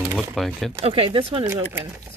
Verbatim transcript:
Look like it. Okay, this one is open.